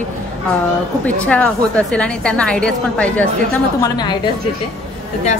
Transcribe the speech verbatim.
खूप इच्छा होत असेल आणि त्यांना आयडियाज पण पाहिजे असतील ना, मग तुम्हाला मी आयडियाज देते. तर त्या